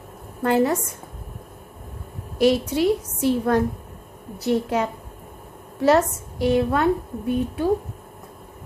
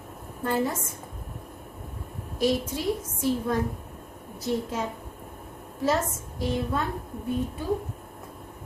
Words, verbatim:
minus A three C one j cap plus A one B two